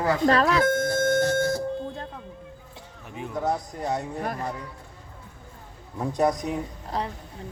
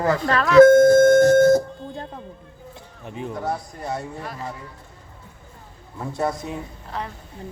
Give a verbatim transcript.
बाबा पूजा कब होगी? अभी से आए हुए हमारे मंचासी